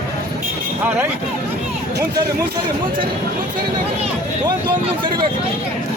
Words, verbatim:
right ಮುಂದೆ ಸರಿ ಮುಂದೆ ಸರಿ ಮುಂದೆ ಸರಿ ಮುಂದೆ ಸರಿ दोन दोन ಮುಂದೆ ಸರಿಬೇಕು